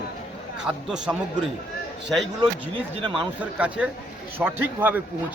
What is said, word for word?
খাদ্য সামগ্রী সেইগুলো জিনিস যেন মানুষের কাছে সঠিকভাবে পৌঁছে।